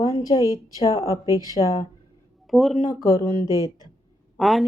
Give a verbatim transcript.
सर्वांच्या इच्छा अपेक्षा पूर्ण करून देत आणि